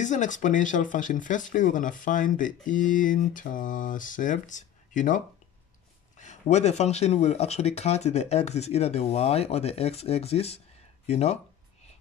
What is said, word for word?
This is an exponential function. Firstly, we're going to find the intercept, you know, where the function will actually cut the axis, either the y or the x-axis, you know.